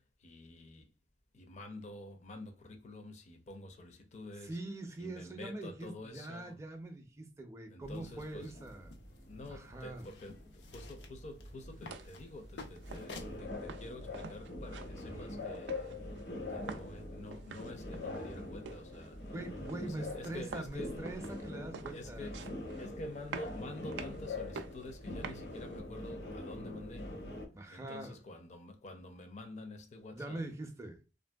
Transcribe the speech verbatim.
y, y mando, mando currículums y pongo solicitudes. Sí, sí, y eso me ya, me dijiste, todo eso. ya ya me dijiste, güey. ¿Cómo Entonces, fue pues, esa? No, te, porque justo, justo, justo te, te digo, te, te, te, te, te quiero explicar para que sepas que no, no, no es que no me diera cuenta, o sea... Güey, güey, me estresa, es que, me es que, estresa que le das cuenta. Es que, es que mando, mando tantas solicitudes que ya ni siquiera me acuerdo a dónde mandé. Ajá. Entonces cuando, cuando me mandan este WhatsApp... Ya me dijiste.